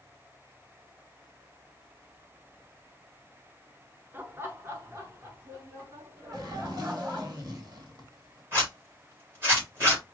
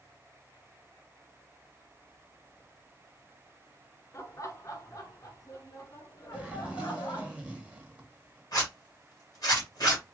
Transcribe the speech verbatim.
(no speech)